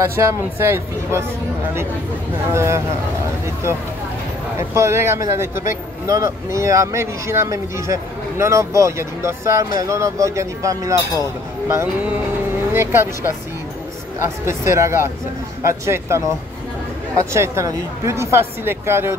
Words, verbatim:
Facciamo un selfie, posso... ha detto... ha detto... e poi raga me l'ha detto, no, no, a me vicino a me mi dice non ho voglia di indossarmela, non ho voglia di farmi la foto, ma mm, ne capisco a, a queste ragazze accettano accettano di più di farsi leccare